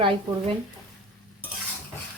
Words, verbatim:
Try করবেন।